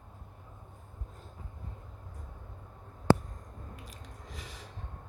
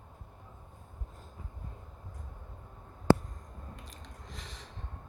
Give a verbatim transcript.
(no speech)